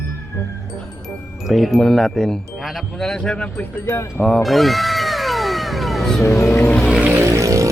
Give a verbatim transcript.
Pahingit muna natin. Hanap mo na lang sir ng pwesto dyan. Okay. So